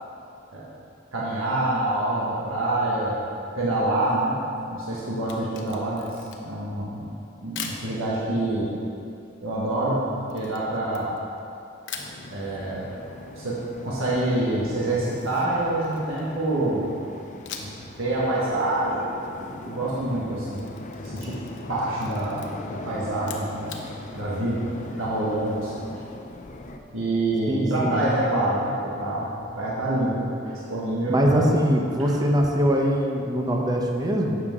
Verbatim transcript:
caminhar na orla da praia, pedalar, né? Não sei se tu gosta de pedalar, mas é uma atividade que eu adoro, porque dá pra... É, você consegue se exercitar e ao mesmo tempo ver a paisagem. Eu gosto muito assim, de sentir parte da, da paisagem, da vida, da rolante. E pra praia, é claro. Mas assim, você nasceu aí no Nordeste mesmo?